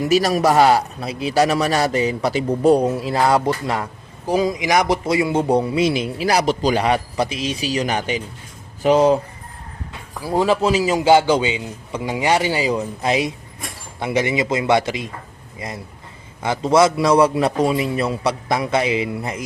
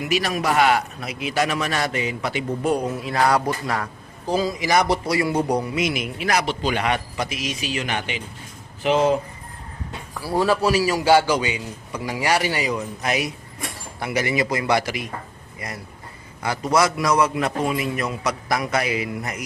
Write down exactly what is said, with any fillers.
Hindi ng baha, nakikita naman natin, pati bubong, inaabot na. Kung inaabot po yung bubong, meaning, inaabot po lahat, pati E C U natin. So, ang una po ninyong gagawin, pag nangyari na yon ay tanggalin nyo po yung battery. Yan. At wag na wag na po ninyong pagtangkain na